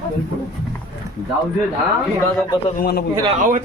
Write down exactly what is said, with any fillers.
जाऊ दे ना थोडा बसा तुम्हाला